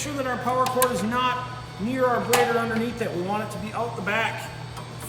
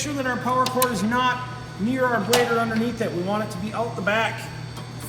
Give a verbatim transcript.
Make sure that our power cord is not near our braid or underneath it. We want it to be out the back,